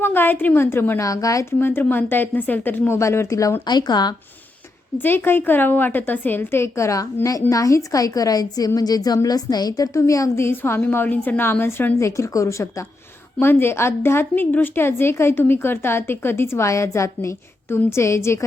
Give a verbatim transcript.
मग गायत्री मंत्र म्हणा. गायत्री मंत्र म्हणता येत नसेल तर मोबाईलवरती लावून ऐका. जे काही करावं वाटत असेल ते करा. नाही नाहीच काही करायचे म्हणजे जमलंच नाही तर तुम्ही अगदी स्वामी माऊलींचं नामस्मरण देखील करू शकता. म्हणजे आध्यात्मिकदृष्ट्या जे काही तुम्ही करता ते कधीच वाया जात नाही. तुमचे जे काही